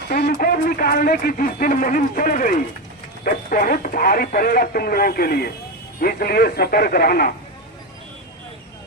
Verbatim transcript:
इनको निकालने की जिस दिन मुहिम चल गई तो बहुत भारी पड़ेगा तुम लोगों के लिए, इसलिए सतर्क रहना।